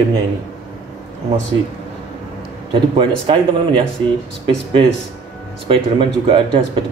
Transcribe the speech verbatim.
gamenya ini masih. Jadi banyak sekali teman-teman ya, si space base Spider-Man juga ada,